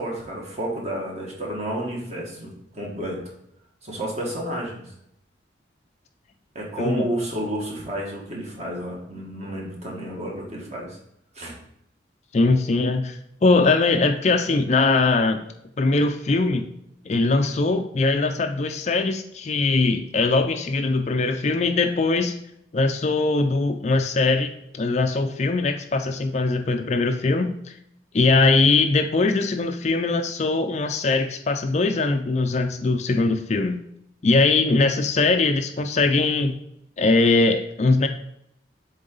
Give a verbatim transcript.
cara, o foco da, da história não é o universo completo, são só os personagens. É como o Soluço faz o que ele faz lá. Não lembro também agora o que ele faz. Sim, sim. É. Pô, é, le- é porque assim, na o primeiro filme, ele lançou, e aí lançaram duas séries que é logo em seguida do primeiro filme, e depois lançou do, uma série, lançou o filme, né, que se passa cinco anos depois do primeiro filme, e aí depois do segundo filme lançou uma série que se passa dois anos antes do segundo filme. E aí nessa série eles conseguem é, uns